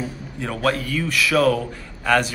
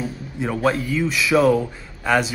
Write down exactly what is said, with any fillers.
you know, what you show as